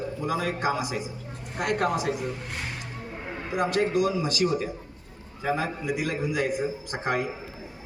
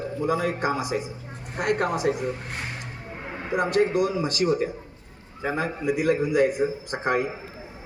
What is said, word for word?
मुलांना एक काम असायचं. काय काम असायचं तर आमच्या एक दोन म्हशी होत्या. त्यांना नदीला घेऊन जायचं सकाळी